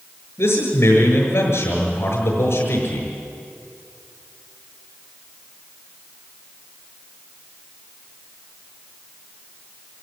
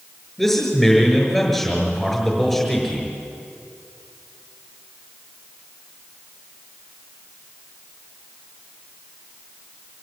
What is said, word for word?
This is merely an invention on the part of the Bolsheviki.